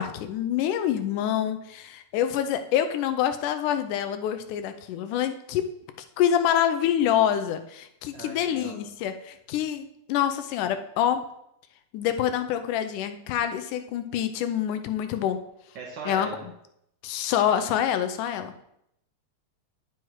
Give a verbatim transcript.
Meu irmão, eu vou dizer, eu que não gosto da voz dela, gostei daquilo. Eu falei, que, que coisa maravilhosa, que, que delícia, que, nossa senhora, ó, depois dá uma procuradinha, Cálice com Peach, muito, muito bom. É só É ela. uma, só, só ela, só ela.